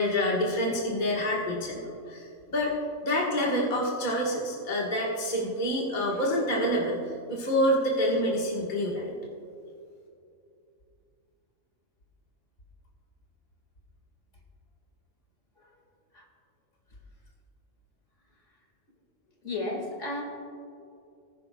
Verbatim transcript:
uh, difference in their heartbeats and all. But that level of choices uh, that simply uh, wasn't available before the telemedicine grew, right? Yes, and